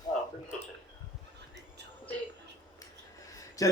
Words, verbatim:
हाँ बिल्कुल सही।